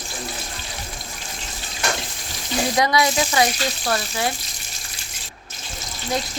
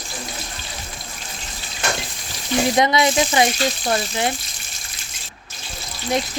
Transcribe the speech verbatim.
ఈ విధంగా అయితే ఫ్రై చేసుకోవాలి ఫ్రెండ్స్. నెక్స్ట్